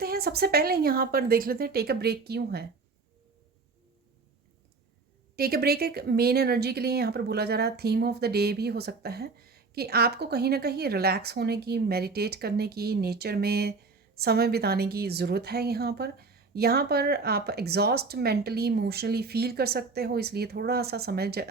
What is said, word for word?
देखते हैं सबसे पहले यहाँ पर देख लेते हैं टेक अ ब्रेक क्यों है। टेक अ ब्रेक एक मेन एनर्जी के लिए यहाँ पर बोला जा रहा है, थीम ऑफ द डे भी हो सकता है कि आपको कहीं ना कहीं रिलैक्स होने की, मेडिटेट करने की, नेचर में समय बिताने की ज़रूरत है। यहाँ पर यहाँ पर आप एग्जॉस्ट मेंटली इमोशनली फील कर सकते हो, इसलिए थोड़ा सा समय